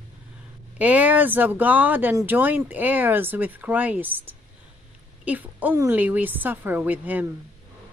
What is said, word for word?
heirs of God and joint heirs with Christ, if only we suffer with him,